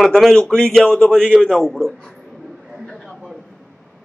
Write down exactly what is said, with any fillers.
પણ તમે ઉકળી ગયા હો તો પછી કેવી રીતના ઉપડો?